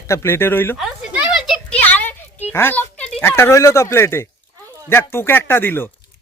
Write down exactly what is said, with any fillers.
একটা প্লেটে রইলো, হ্যাঁ একটা রইলো তো প্লেটে, দেখ তোকে একটা দিল।